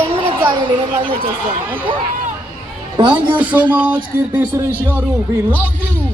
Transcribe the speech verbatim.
Thank you so much Keerthy Suresh గారు, we love you.